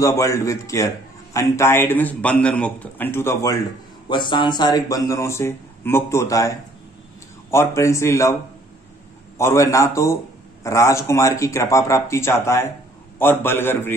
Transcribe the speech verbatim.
the world with care. Untied means बंधन मुक्त. Unto the world वह सांसारिक बंधनों से मुक्त होता है. और princely love और वह ना तो राजकुमार की कृपा प्राप्ति चाहता है और बलगर